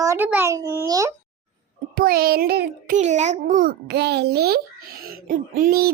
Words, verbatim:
ഒരു പറഞ്ഞ് പോയതിൻ്റെ അടുത്തുള്ള ഗുഹയിൽ